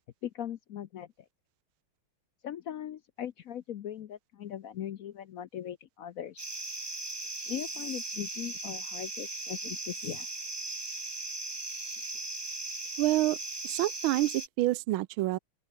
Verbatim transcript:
it becomes magnetic. Sometimes I try to bring that kind of energy when motivating others. Do you find it easy or hard to express enthusiasm? Well, sometimes it feels natural,